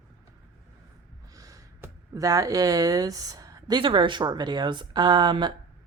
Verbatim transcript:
that is, these are very short videos. Um,